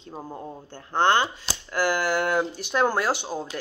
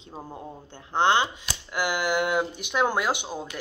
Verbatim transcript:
imamo ovdje, ha? E, I što imamo još ovdje?